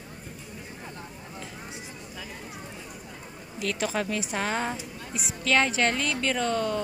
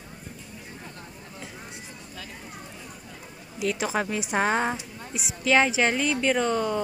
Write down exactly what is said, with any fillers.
Dito kami sa Spiaggia Libero.